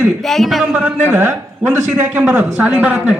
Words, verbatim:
ಕುಟುಂಬ ಬರತ್ನಾಗ ಒಂದು ಸೀರೆ ಹಾಕ್ಯಂಬರೋದು ಸಾಲಿ ಬರತ್ನಾಗ